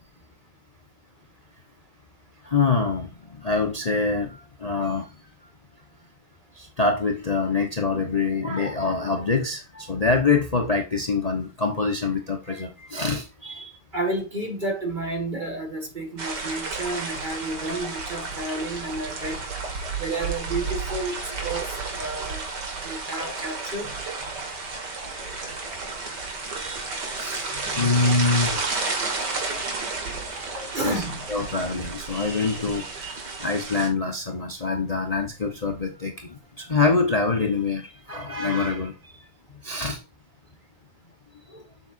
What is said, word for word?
Huh, I would say uh, start with uh, nature or everyday uh, objects. So they are great for practicing on composition without pressure. I will keep that in mind. Uh, the speaking of nature, and have you done much of traveling? And I bet there are beautiful spots uh, you have captured. Without traveling. So I went to Iceland last summer, so and the landscapes were breathtaking. So have you traveled anywhere uh, memorable?